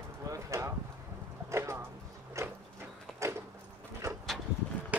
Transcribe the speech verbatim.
我要调，你好。